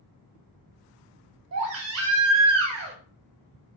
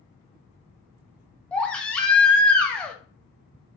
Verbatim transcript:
(no speech)